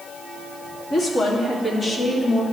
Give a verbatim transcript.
This one had been shade more